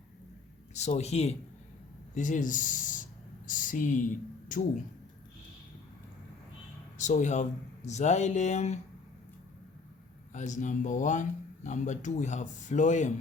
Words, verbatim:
So here this is C two. So we have xylem as number one. Number two we have phloem.